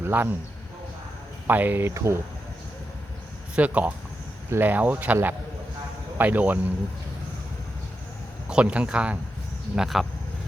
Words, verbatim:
ลั่นไปถูกเสื้อเกราะแล้วฉลับไปโดนคนข้างๆนะครับ